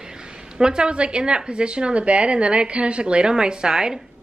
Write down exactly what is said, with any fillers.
once I was like in that position on the bed, and then I kind of just like laid on my side,